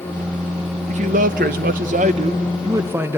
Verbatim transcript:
If you loved her as much as I do, you would find